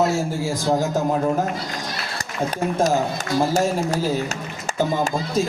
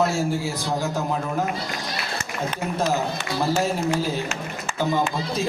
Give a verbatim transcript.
ಸ್ವಾಗತ ಮಾಡೋಣ. ಅತ್ಯಂತ ಮಲ್ಲಯ್ಯನ ಮೇಲೆ ತಮ್ಮ ಭಕ್ತಿ